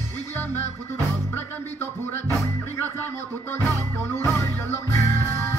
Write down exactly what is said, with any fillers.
I D M futuros, precambito pure tu, ringraziamo tutto il campo, Nuro, io l'ho messo.